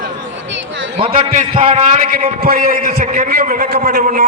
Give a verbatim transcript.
మొదటి స్థానానికి ముప్పై ఐదు సెకండ్లు వెనకబడి ఉన్నారు.